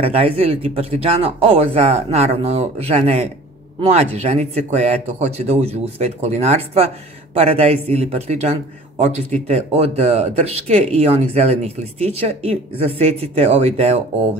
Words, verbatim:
paradajz ili ti partidžana. Ovo za, naravno, žene, mlađe ženice koje, eto, hoće da uđu u svet kulinarstva. Paradajz ili partidžan očistite od drške i onih zelenih listića i zasecite ovaj deo ovdje.